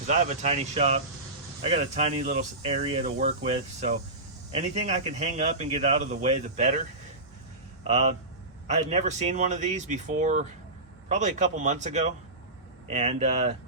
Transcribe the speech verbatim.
because I have a tiny shop. I got a tiny little area to work with, so anything I can hang up and get out of the way, the better. Uh, I had never seen one of these before, probably a couple months ago, and uh,